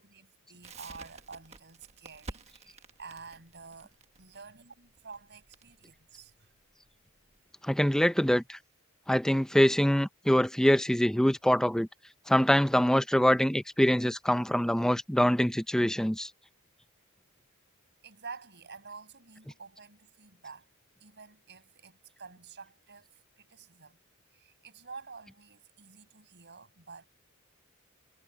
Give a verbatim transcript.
if they are a little scary, and uh, learning from the experience. I can relate to that. I think facing your fears is a huge part of it. Sometimes the most rewarding experiences come from the most daunting situations. Exactly, and also being open to feedback, even if it's constructive criticism. It's not always easy to hear, but